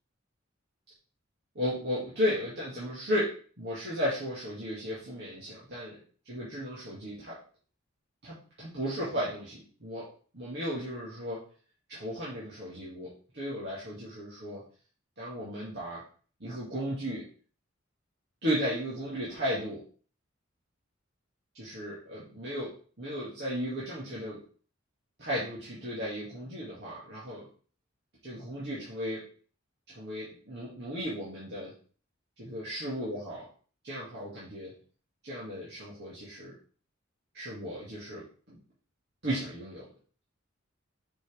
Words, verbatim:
我我对，但怎么是我是在说手机有一些负面影响，但这个智能手机它它它不是坏东西，我我没有就是说仇恨这个手机，我对于我来说就是说，当我们把一个工具对待一个工具态度，就是呃没有没有在于一个正确的态度去对待一个工具的话，然后这个工具成为成为奴奴役我们的这个事物也好，这样的话，我感觉这样的生活其实是我就是不想拥有的。